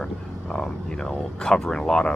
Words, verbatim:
um, you know, covering a lot of